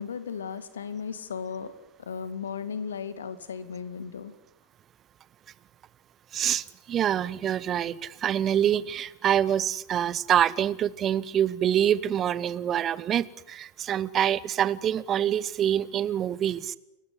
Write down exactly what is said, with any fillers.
Remember the last time I saw uh, morning light outside my window? Yeah, you're right. Finally, I was uh, starting to think you believed morning were a myth, sometime, something only seen in movies.